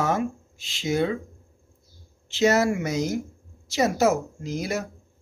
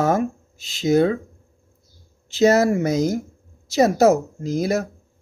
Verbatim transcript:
行时间没见到你了